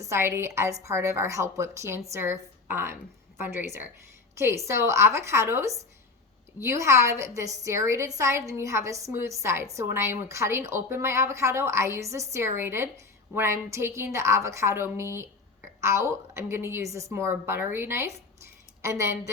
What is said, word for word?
Society as part of our Help with Cancer um, fundraiser. Okay, so avocados, you have this serrated side, then you have a smooth side. So when I am cutting open my avocado, I use the serrated. When I'm taking the avocado meat out, I'm going to use this more buttery knife. And then